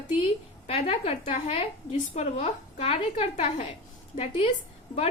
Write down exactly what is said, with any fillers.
पैदा करता है जिस पर वह कार्य करता है। That is